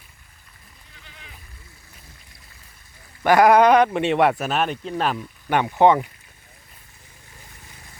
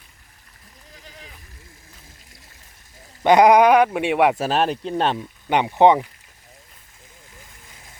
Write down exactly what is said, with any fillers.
บาดมื้อนี้วาสนาได้กินน้ำน้ำคลอง